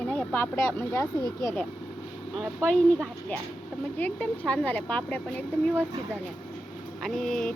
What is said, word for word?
हे पापड्या म्हणजे असं हे केल्या, पळीनी घातल्या तर म्हणजे एकदम छान झाल्या पापड्या, पण एकदम व्यवस्थित झाल्या. आणि